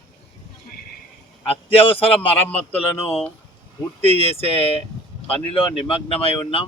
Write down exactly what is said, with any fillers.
అత్యవసర మరమ్మతులను పూర్తి చేసే పనిలో నిమగ్నమై ఉన్నాం.